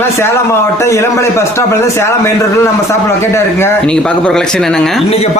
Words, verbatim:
சேலம் மாவட்டம் இளம்பலை பஸ் ஸ்டாப்ல இருந்து சேலம் மெயின் ரோட்ல நம்ம ஷாப் லொகேட்டா இருக்குங்க. இன்னைக்கு பார்க்க போற கலெக்ஷன் என்னங்க? இன்னைக்கு